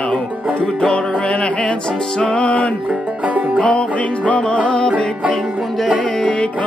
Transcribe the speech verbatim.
To a daughter and a handsome son. Small things, mama, big things one day come.